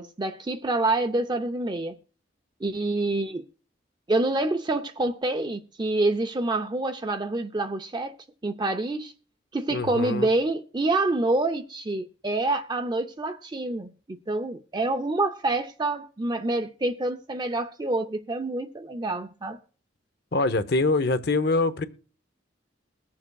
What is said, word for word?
Daqui para lá é duas horas e meia. E eu não lembro se eu te contei que existe uma rua chamada Rue de la Rochette, em Paris, que se come Uhum. bem, e à noite é a noite latina. Então, é uma festa me- me- tentando ser melhor que outra. Então, é muito legal, sabe? Ó, já tenho, já tenho meu